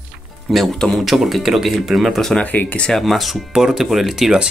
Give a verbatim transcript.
Me gustó mucho porque creo que es el primer personaje que sea más soporte por el estilo así.